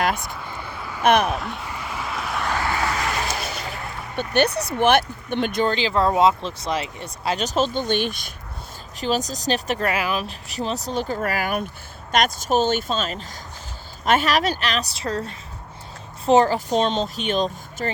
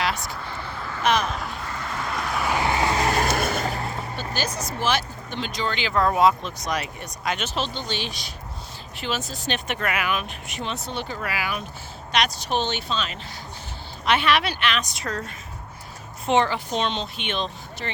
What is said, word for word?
ask. Um, but this is what the majority of our walk looks like, is I just hold the leash. She wants to sniff the ground. She wants to look around. That's totally fine. I haven't asked her for a formal heel during